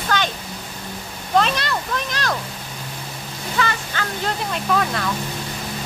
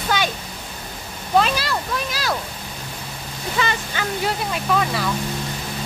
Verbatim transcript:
Right, going out, going out. Because I'm using my phone now.